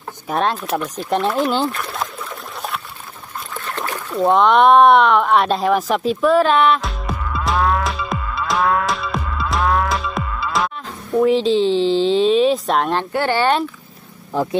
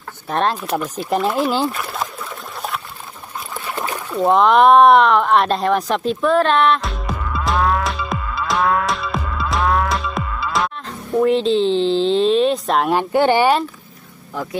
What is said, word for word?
Sekarang kita bersihkan yang ini. Wow, ada hewan sapi perah. Widih, sangat keren. Oke.